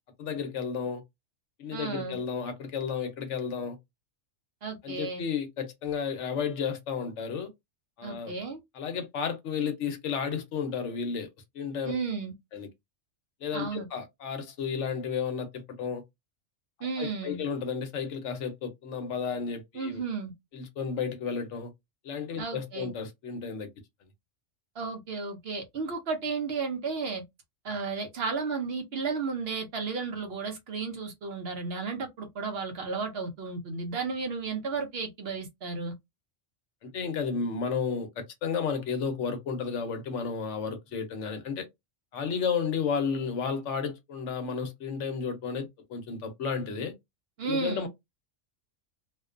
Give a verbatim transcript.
అత్త దగ్గరికెళ్దాం, పిన్ని ఆ! దగ్గరికెళ్దాం, అక్కడికెళ్దాం, ఇక్కడికెళ్దాం అని ఓకే. చెప్పి ఖచ్చితంగా అవాయిడ్ చేస్తా ఉంటారు. ఆహ్, ఓకే. అలాగే పార్క్‌కి వెళ్లి తీసుకెళ్ళి ఆడిస్తూ ఉంటారు వీళ్ళే స్క్రీన్ టైమ్ హ్మ్. దానికి. లేదంటే అవును. కా కార్స్ ఇలాంటివేమన్నా తిప్పటం. ఆ పైకి హ్మ్. సైకిల్ ఉంటదండి. సైకిల్ కాసేపు తొక్కుందాం పదా అని చెప్పి హుహు. పిలుచుకొని బయటికి వెళ్ళటం. ఇలాంటివి చేస్తూ ఓకే. ఉంటారు స్క్రీన్ టైమ్ తగ్గించడానికి. ఓకే. ఓకే. ఇంకొకటేంటి అంటే ఆహ్, అదే చాలామంది పిల్లల ముందే తల్లిదండ్రులు గూడా స్క్రీన్ చూస్తూ ఉంటారండి. అలాంటప్పుడు కూడా వాళ్ళకి అలవాటవుతూ ఉంటుంది. దాన్ని మీరు ఎంతవరకు ఏకీభవిస్తారు? అంటే ఇంకది మనం ఖచ్చితంగా మనకేదో ఒక వర్క్ ఉంటది గాబట్టి, మనం ఆ వర్క్ చేయటం గాని అంటే ఖాళీగా ఉండి వాళ్ళు వాళ్ళతో ఆడించకుండా మనం స్క్రీన్ టైమ్ చూడటం అనేది కొంచెం తప్పు లాంటిదే. ఎందుకంటే హ్మ్.